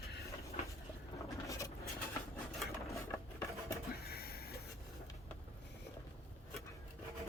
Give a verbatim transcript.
(no speech)